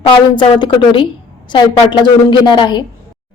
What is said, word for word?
पाव इंचावरती कटोरी साईड पार्टला जोडून घेणार आहे.